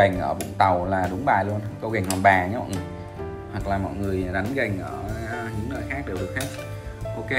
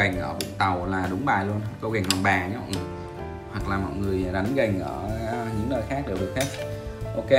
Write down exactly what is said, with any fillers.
Gành ở Vũng Tàu là đúng bài luôn, câu gành Hòn Bà nhé mọi người. Hoặc là mọi người đánh gành ở những nơi khác đều được hết. Ok,